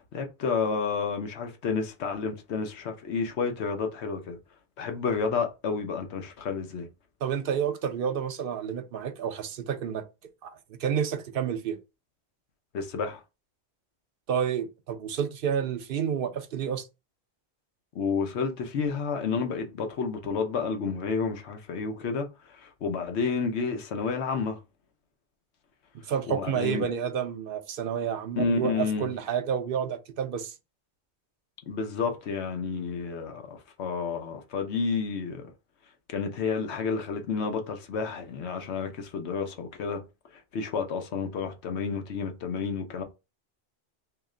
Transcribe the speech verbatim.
لعبت آه، مش عارف تنس، اتعلمت تنس، مش عارف ايه، شوية رياضات حلوة كده. بحب الرياضة قوي بقى، انت مش متخيل ازاي. طب انت ايه اكتر رياضة مثلا علمت معاك او حسيتك انك كان نفسك تكمل فيها؟ السباحة. طيب طب وصلت فيها لفين ووقفت ليه اصلا؟ ووصلت فيها ان انا بقيت بدخل بطولات بقى الجمهورية ومش عارف ايه وكده. وبعدين جه الثانوية العامة. فبحكم اي وبعدين بني ادم في ثانوية عامة بيوقف كل امم حاجة وبيقعد على الكتاب بس. بالظبط يعني. ف... فدي كانت هي الحاجة اللي خلتني ان انا ابطل سباحة، يعني عشان اركز في الدراسة وكده. مفيش وقت اصلا تروح التمرين وتيجي من التمرين وكلام.